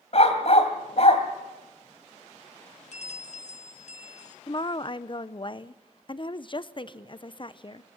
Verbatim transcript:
Tomorrow I am going away, and I was just thinking as I sat here,